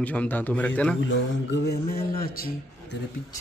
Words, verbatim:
जो हम दांतों में रखते हैं ना।